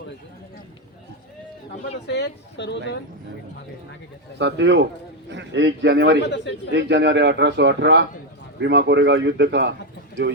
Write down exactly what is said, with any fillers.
साथियों, एक जानेवारी एक जानेवारी अठारह सौ अठारह भीमा कोरेगाव युद्ध का जो